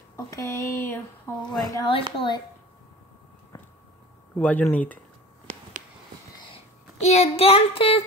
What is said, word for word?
Okay, alright, now let's fill it. What you need? A dentist